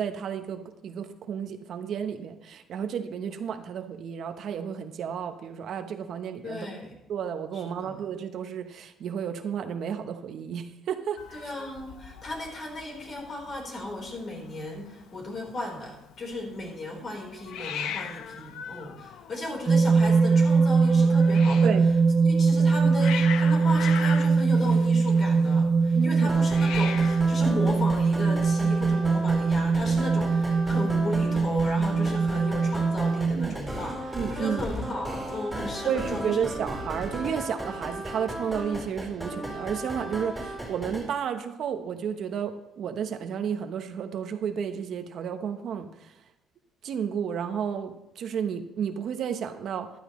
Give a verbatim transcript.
在他的一个一个空间房间里面，然后这里面就充满他的回忆，然后他也会很骄傲，比如说哎呀这个房间里面都做的，我跟我妈妈做的，这都是也会有充满着美好的回忆。对啊，他那他那一片画画墙，我是每年我都会换的，就是每年换一批，每年换一批，嗯，而且我觉得小孩子的创造力是特别好的，所以其实他们的他们的画是看上去很有那种艺术感的，因为他不是那种就是模仿一个鸡或者模仿一个鸭，他是那种很无厘头，然后就是很有创造力的那种画，我觉得很好，嗯，很适合。所以觉得小孩就越小的孩子，他的创造力其实是无穷的，而相反就是我们大了之后，我就觉得我的想象力很多时候都是会被这些条条框框禁锢，然后就是你你不会再想到